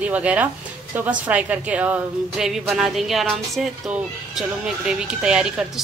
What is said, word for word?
वगैरह, तो बस फ्राई करके ग्रेवी बना देंगे आराम से। तो चलो मैं ग्रेवी की तैयारी करती हूँ।